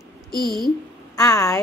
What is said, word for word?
E I